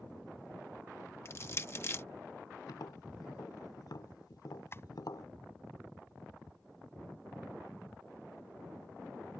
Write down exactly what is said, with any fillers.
(no speech)